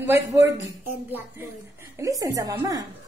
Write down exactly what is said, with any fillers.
Whiteboard. And blackboard. Listen sa mama.